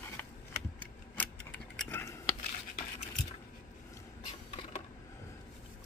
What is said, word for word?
(no speech)